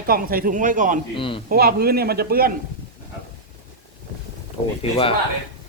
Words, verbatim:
กล่องใส่ถุงไว้ก่อนเพราะว่าพื้นเนี่ยมันจะเปื้อนโอ้ถือว่า